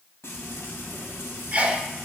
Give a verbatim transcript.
(no speech)